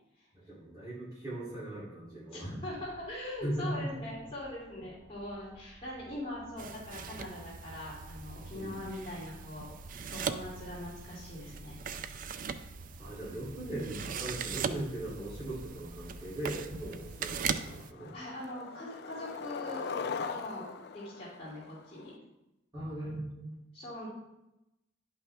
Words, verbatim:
あ、じゃあもうだいぶ気温差がある感じの。そうですね、そうですね。もう、だね、今、そう、だからカナダだから、あの、沖うん。縄みたいな、こう、常夏が懐かしいですね。あ、じゃあろくねん、あ、あれですね、ろくねんっていうのはそのお仕事の関係で、もう住まれてたんですかね。はい、あの、かぞ家族がもうできちゃったんで、こっちに。ああ、なるほど。そう